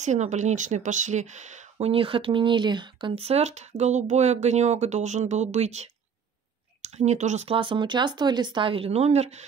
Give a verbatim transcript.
Все на больничный пошли. У них отменили концерт «Голубой огонек», должен был быть. Они тоже с классом участвовали, ставили номер.